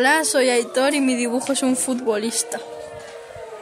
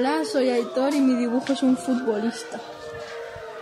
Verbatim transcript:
Hola, soy Aitor y mi dibujo es un futbolista.